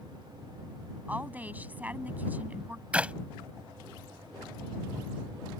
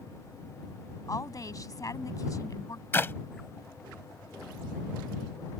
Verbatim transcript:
All day she sat in the kitchen and worked.